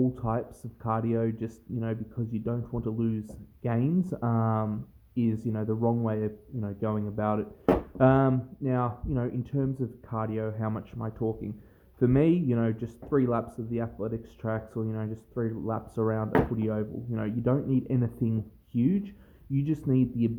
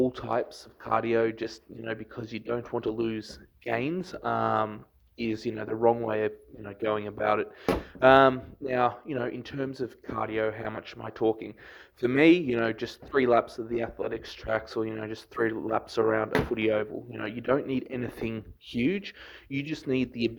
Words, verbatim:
all types of cardio just, you know, because you don't want to lose gains, um, is, you know, the wrong way of, you know, going about it. Um, now, you know, in terms of cardio, how much am I talking? For me, you know, just three laps of the athletics tracks, or, you know, just three laps around a footy oval. You know, you don't need anything huge. You just need the